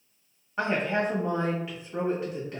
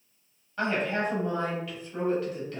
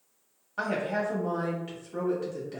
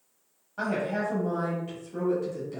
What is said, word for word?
I have half a mind to throw it to the